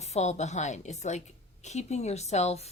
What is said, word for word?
fall behind. It's like keeping yourself